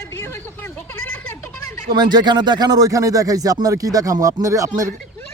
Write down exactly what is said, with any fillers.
Document যেখানে দেখানোর ওইখানেই দেখাইছি। আপনার কি দেখামো? আপনার আপনার